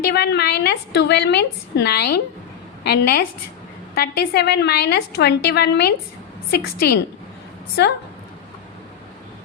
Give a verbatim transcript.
twenty-one minus twelve means nine, and next thirty-seven minus twenty-one means sixteen. So